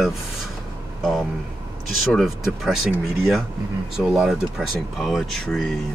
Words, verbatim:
of um, just sort of depressing media. Mm-hmm. So a lot of depressing poetry.